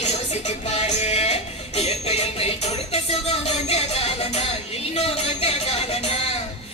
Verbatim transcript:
இயற்கை கொடுத்த சுகம் கொஞ்ச காலனா இன்னும் கொஞ்ச காலனா